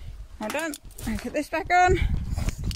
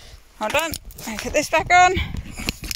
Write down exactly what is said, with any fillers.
Hold on, let me put this back on.